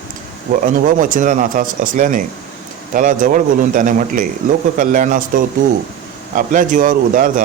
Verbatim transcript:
व अनुभव मच्छिंद्रनाथास असल्याने त्याला जवळ बोलून त्याने म्हटले, लोककल्याणास्तव तू आपल्या जीवावर उदार झाला